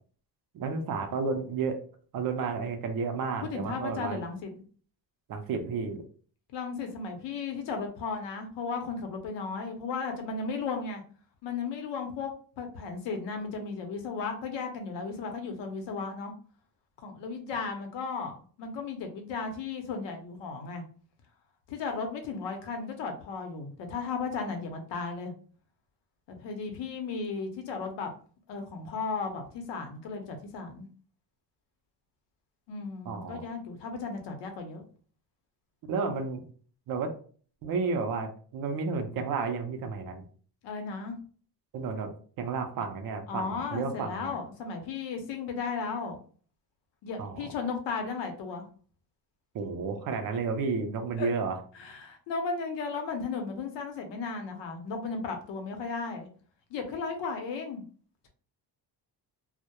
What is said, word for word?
นักศึกษาก็ล้นเยอะเอาล้นมากันเยอะมากพูดถึงท่าพระจันทร์หรือรังสิตรังสิตพี่รังสิตสมัยพี่ที่จอดรถพอนะเพราะว่าคนขับรถไปน้อยเพราะว่าจะมันยังไม่รวมไงมันยังไม่รวมพวกแผนศิลป์นะมันจะมีแต่วิศวะก็แยกกันอยู่แล้ววิศวะก็อยู่โซนวิศวะเนาะของแล้ววิจารณ์มันก็มันก็มีเด็กวิจารณ์ที่ส่วนใหญ่อยู่หอไงที่จอดรถไม่ถึงร้อยคันก็จอดพออยู่แต่ถ้าท่าพระจันทร์น่ะเหยียบมันตายเลยแต่พอดีพี่มีที่จอดรถแบบเออของพ่อแบบที่ศาลก็เลยจอดที่ศาลอืมก็ยากอยู่ท่าพระจันทร์จะจอดยากกว่าเยอะแล้วมันแบบว่าไม่แบบว่ามันมีถนนแจ้งลายังที่สมัยนั้นอะไรนะถนนแบบแจ้งลาฝั่งกันเนี่ยฝั่งเลี้ยวฝั่งแล้วสมัยพี่ซิ่งไปได้แล้วเหยียบพี่ชนนกตายตั้งหลายตัวโอ้ขนาดนั้นเลยเหรอพี่นกมันเยอะเหรอนกมันยังเยอะแล้วเหมือนถนนมันเพิ่งสร้างเสร็จไม่นานนะคะนกมันยังปรับตัวไม่ค่อยได้เหยียบแค่ร้อยกว่าเอง